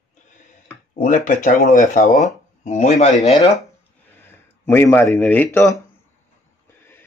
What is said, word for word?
Un espectáculo de sabor, muy marinero, muy marinerito.